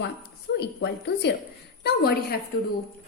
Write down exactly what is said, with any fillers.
one. So equal to zero. Now what you have to do?